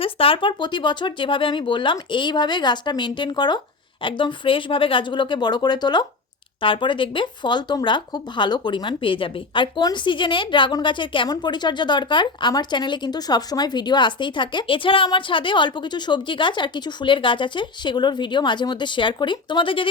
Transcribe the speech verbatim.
তারপর প্রতি বছর যেভাবে আমি বললাম এইভাবে গাছটা মেনটেন করো, একদম ফ্রেশভাবে গাছগুলোকে বড় করে তোলো, তারপরে দেখবে ফল তোমরা খুব ভালো পরিমাণ পেয়ে যাবে। আর কোন সিজনে ড্রাগন গাছের কেমন পরিচর্যা দরকার আমার চ্যানেলে কিন্তু সবসময় ভিডিও আসতেই থাকে। এছাড়া আমার ছাদে অল্প কিছু সবজি গাছ আর কিছু ফুলের গাছ আছে, সেগুলোর ভিডিও মাঝে মধ্যে শেয়ার করি। তোমাদের যদি